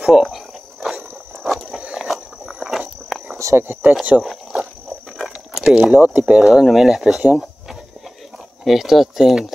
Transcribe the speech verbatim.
Oh. O sea que está hecho pelote, perdónenme la expresión. Esto